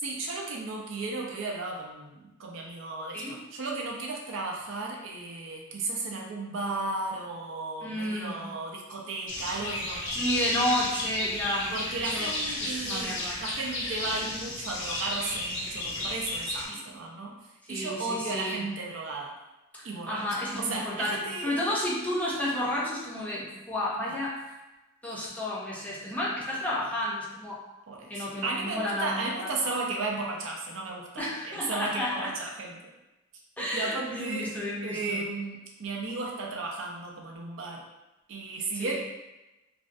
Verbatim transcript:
Sí, yo lo que no quiero, que he hablado con, con mi amigo de esto, ¿sí? Yo lo que no quiero es trabajar eh, quizás en algún bar o mm. medio discoteca, algo de noche. Ni de noche, ya. Porque la, no, la gente va a ir mucho a drogarse mucho, porque parece un desastre, ¿no? Sí, y yo sí, odio sí. a la gente drogada y borracha. Ajá, eso es importante. Sobre todo si tú no estás borracho, es como de, guau, vaya tostón que es este. Es mal que estás trabajando, es como... Que no, que no, a mí me gusta, nada. A mí me gusta ser la que va a emborracharse, no me gusta ser la que va a emborrachar gente. Y aparte, eh, eh, mi amigo está trabajando como en un bar y si sí. bien